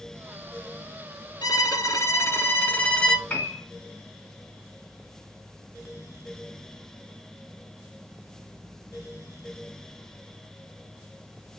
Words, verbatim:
(no speech)